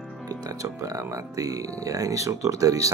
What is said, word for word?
Kita coba amati ya, ini struktur dari